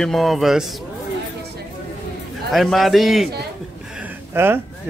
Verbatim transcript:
More of us. Hi, Maddie. Huh?